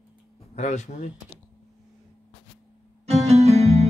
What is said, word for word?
Grałeś mu?